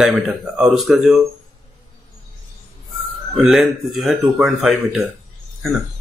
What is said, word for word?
Diameter का, और उसका जो लेंथ जो है टू पॉइंट फाइव मीटर है ना।